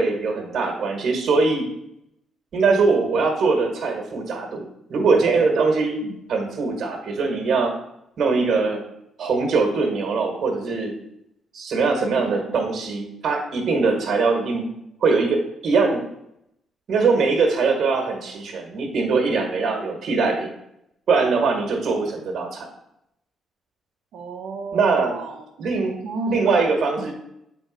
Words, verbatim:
有很大的关系。所以应该说我我要做的菜的复杂度，如果今天的东西很复杂，比如说你一定要弄一个红酒炖牛肉，或者是什么样什么样的东西，它一定的材料一定会有一个一样，应该说每一个材料都要很齐全，你顶多一两个要有替代品，不然的话你就做不成这道菜。哦。那另另外一个方式，